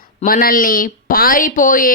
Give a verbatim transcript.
మనల్ని పారిపోయే